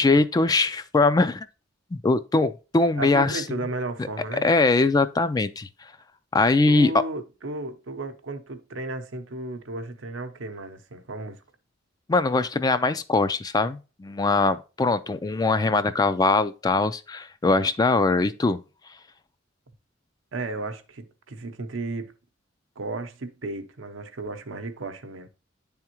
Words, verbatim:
jeitos foi a, me- eu to- tomei Aproveitou da assim. melhor forma, né? É, exatamente. Aí, ó, Tu, tu, tu, gosta- quando tu treina assim, tu, tu gosta de treinar o quê mais assim? Qual músculo? mano, eu gosto de treinar mais costas, sabe? Uma, pronto, uma remada a cavalo, tal. Eu acho da hora. E tu? É, eu acho que, que fica entre costa e peito, mas eu acho que eu gosto mais de costa mesmo.